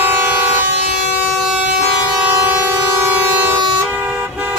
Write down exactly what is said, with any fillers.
(no speech)